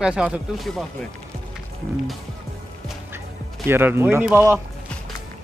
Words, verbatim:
पैसे आ सकते उसके पास में। ये रहा कोई नहीं बाबा।